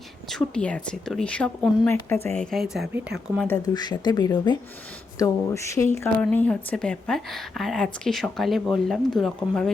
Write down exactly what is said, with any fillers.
ছুটি আছে। তো ঋষভ অন্য একটা জায়গায় যাবে, ঠাকুমা দাদুর সাথে বেরোবে, তো সেই কারণেই হচ্ছে ব্যাপার। আর আজকে সকালে বললাম দুরকমভাবে